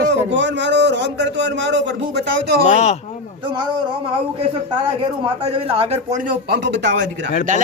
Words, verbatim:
ભગવાન મારો રોમ કરતો અને મારો પ્રભુ બતાવતો હોય તો મારો રોમ આવું કે તારા ઘેરું માતા જેવી આગળ પોણીનો પંપ બતાવવા દીકરા